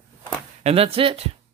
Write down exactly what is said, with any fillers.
And that's it.